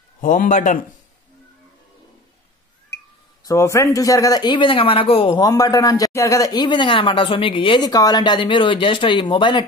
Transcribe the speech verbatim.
Home button. So friend చూశారు కదా, ఈ విధంగా మనకు హోమ్ బటన్ అని చెప్పారు కదా, ఈ విధంగా అనమాట. సో మీకు ఏది కావాలంటే అది మీరు జస్ట్ ఈ మొబైల్